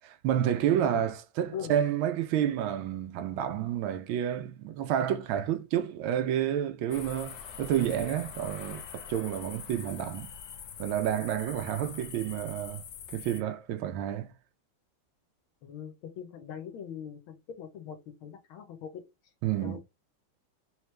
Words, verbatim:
Mình thì kiểu là thích xem mấy cái phim mà hành động này kia, có pha chút hài hước chút, ờ, kiểu, kiểu nó, nó thư giãn á, còn tập trung là vẫn phim hành động. Nên là đang đang rất là háo hức cái phim ờ, cái phim đó, phim phần hai á. Ừ, cái phim phần đấy thì phần tiếp nối phần một thì thấy là khá là hồi hộp ý. Ừ. Đâu